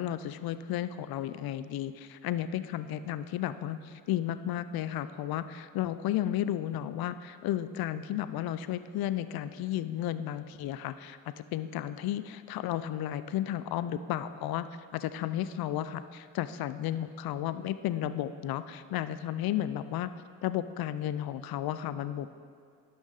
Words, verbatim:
เราจะช่วยเพื่อนของเรายังไงดี อันเนี้ยเป็นคำแนะนำที่แบบว่าดีมากๆเลยค่ะ เพราะว่าเราก็ยังไม่รู้เนาะว่าเออการที่แบบว่าเราช่วยเพื่อนในการที่ยืมเงินบางทีอะค่ะอาจจะเป็นการที่ทเราทำร้ายเพื่อนทางอ้อมหรือเปล่า เพราะว่าอาจจะทำให้เขาอะค่ะจัดสรรเงินของเขาอะไม่เป็นระบบเนาะมันอาจจะทำให้เหมือนแบบว่าระบบการเงินของเขาอะค่ะมันบก